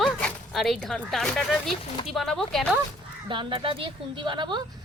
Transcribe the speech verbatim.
আর এই ডান্ডাটা দিয়ে খুন্তি বানাবো। কেন ডান্ডাটা দিয়ে খুন্তি বানাবো?